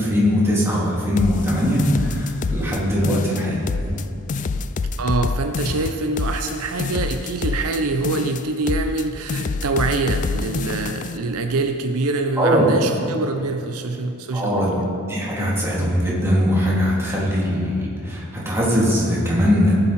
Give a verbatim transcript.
ألفين وتسعة وألفين وتمانية لحد الوقت الحالي. اه فانت شايف انه احسن حاجة الجيل الحالي هو اللي يبتدي يعمل توعية لل- للاجيال الكبيرة اللي ما اه عندهاش خبرة كبيرة في السوشيال السوشيال ميديا. اه دي حاجة هتساعدهم جدا، وحاجة هتخلي هتعزز كمان